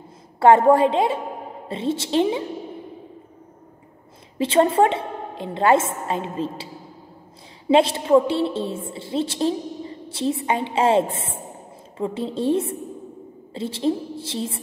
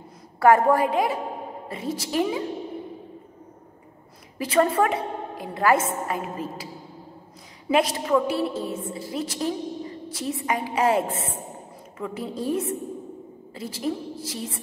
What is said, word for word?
Carbohydrate rich in which one food? In rice and wheat. Next, protein is rich in cheese and eggs. Protein is rich in cheese